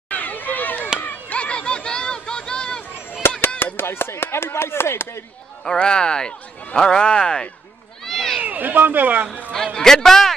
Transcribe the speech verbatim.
Everybody safe. Everybody safe, baby. All right. All right. Get back.